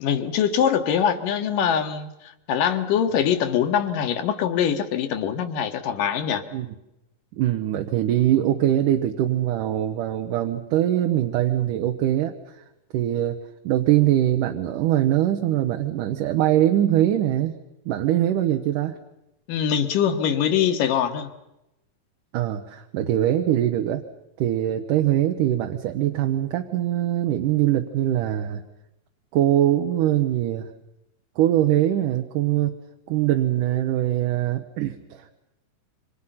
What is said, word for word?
Mình cũng chưa chốt được kế hoạch nữa, nhưng mà khả năng cứ phải đi tầm bốn năm ngày, đã mất công đi chắc phải đi tầm bốn năm ngày cho thoải mái nhỉ. Ừ. Ừ, vậy thì đi ok á, đi từ Trung vào vào vào tới miền Tây luôn thì ok á. Thì ờ, đầu tiên thì bạn ở ngoài nớ xong rồi bạn bạn sẽ bay đến Huế nè. Bạn đến Huế bao giờ chưa ta? Ừ, mình chưa, mình mới đi Sài Gòn thôi. Ờ, vậy thì Huế thì đi được á. Thì tới Huế thì bạn sẽ đi thăm các ờ, điểm du lịch như là cô ờ, gì à? Cố đô Huế nè, cung cung đình nè, rồi ờ,